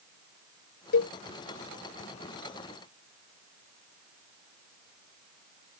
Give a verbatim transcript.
(no speech)